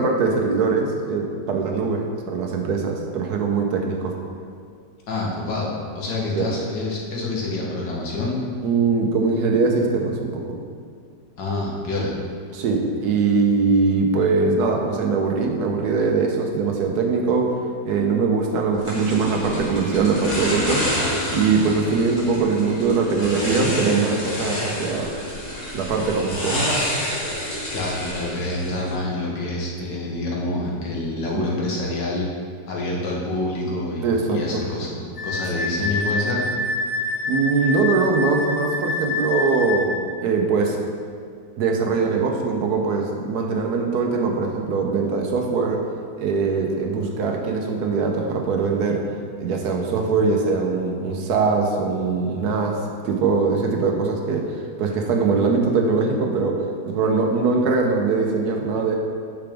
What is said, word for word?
parte de servidores eh, para la nube, para las empresas, pero es algo muy técnico. Ah, copado. O sea que estás, es, ¿eso qué sería? ¿Programación? Mm, como ingeniería de sistemas un poco. Ah, piola. Sí, y pues nada, no sé, me aburrí, me aburrí de, de eso, es demasiado técnico, eh, no me gusta, me gusta mucho más la parte comercial, la parte de ventas, y pues me estoy viendo un poco en el mundo de la tecnología, pero más hacia la parte comercial. Claro, lo que debe entrar más en lo que es, eh, digamos, el laburo empresarial abierto al público y, y esas cosas, cosas de diseño, ¿puede ser? Mm, No, no, no, más, más por ejemplo, eh, pues de desarrollo de negocio, un poco pues mantenerme en todo el tema, por ejemplo, venta de software, eh, buscar quiénes son candidatos para poder vender, ya sea un software, ya sea un, un SaaS, un N A S, tipo, ese tipo de cosas que, pues, que están como en el ámbito tecnológico, pero, pero no, no encargan de diseñar nada de